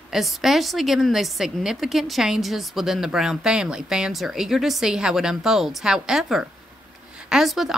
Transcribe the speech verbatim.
especially given the significant changes within the Brown family. Fans are eager to see how it unfolds. However, as with